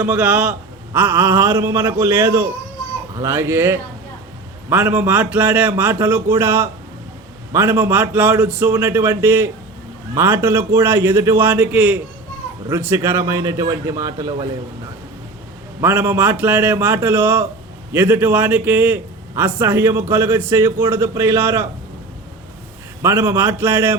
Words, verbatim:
ఆ ఆహారము మనకు లేదు. అలాగే మనము మాట్లాడే మాటలు కూడా మనము మాట్లాడుతూ ఉన్నటువంటి మాటలు కూడా ఎదుటివానికి రుచికరమైనటువంటి మాటల వలె ఉండాలి. మనము మాట్లాడే మాటలు ఎదుటివానికి అసహ్యము కలుగ చేయకూడదు ప్రియులారా. మనము మాట్లాడే